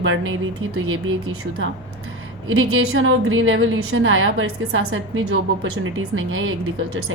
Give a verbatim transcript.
बढ़ नहीं रही थी, तो ये भी एक इशू था। इरिगेशन और ग्रीन रेवोल्यूशन आया, पर इसके साथ साथ इतनी जॉब अपॉर्चुनिटीज़ नहीं आई एग्रीकल्चर